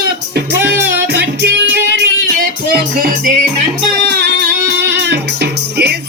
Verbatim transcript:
பற்றி எறிய போகுதே நண்பா